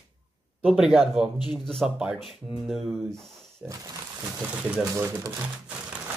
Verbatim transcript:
Obrigado, vó. Muito lindo da sua parte. Nossa. Tanta coisa boa daqui a pouco.